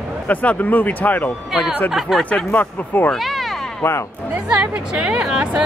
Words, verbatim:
That's not the movie title, no. Like it said before. It said Muck before. Yeah. Wow. This is our picture. Also,